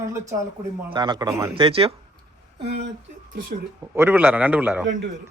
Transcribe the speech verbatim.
ചാലക്കുടി ചാലക്കുട ചേച്ചിയോ? തൃശ്ശൂര്. ഒരു പിള്ളേരോ? രണ്ട് പിള്ളേരോ? രണ്ടുപേര്.